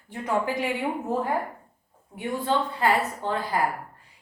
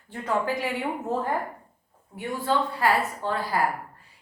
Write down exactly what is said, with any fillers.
जो टॉपिक ले रही हूँ वो है व्यूज ऑफ हैज और हैव।